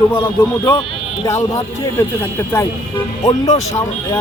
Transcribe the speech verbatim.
তোমার জমুটো ডাল ভাত খেয়ে বেঁচে থাকতে চাই। অন্য